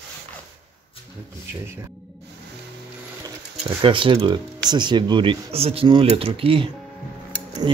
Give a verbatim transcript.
Выключайся. Так, как следует, со всей дури затянули от руки.